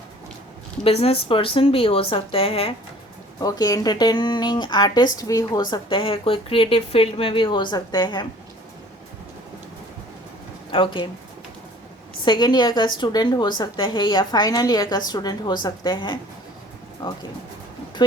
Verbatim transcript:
Business person भी हो सकते हैं, ओके, एंटरटेनिंग आर्टिस्ट भी हो सकते हैं, कोई क्रिएटिव फील्ड में भी हो सकते हैं, ओके, सेकेंड ईयर का स्टूडेंट हो सकते हैं या फाइनल ईयर का स्टूडेंट हो सकते हैं, ओके।